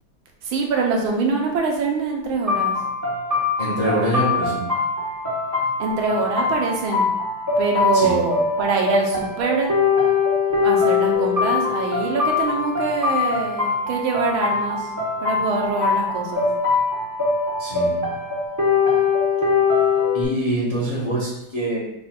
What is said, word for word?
Sí, pero los zombies no van a aparecer en tres horas. En tres horas ya aparecen. En tres horas aparecen, pero sí. Para ir al súper, hacer las compras, ahí lo que tenemos que, que llevar armas para poder robar las cosas. Sí. Y entonces vos que